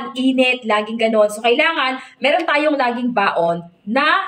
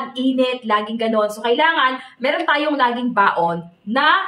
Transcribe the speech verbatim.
init, laging ganon. So, kailangan meron tayong laging baon na